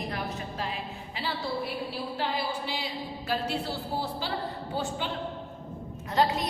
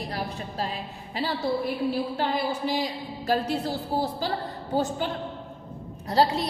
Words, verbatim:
आवश्यकता है, है ना। तो एक नियोक्ता है, उसने गलती से उसको उस पर पोस्ट पर रख लिया।